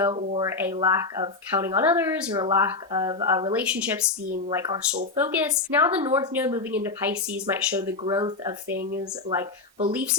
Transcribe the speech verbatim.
or a lack of counting on others, or a lack of uh, relationships being like our sole focus. Now the North Node moving into Pisces might show the growth of things like belief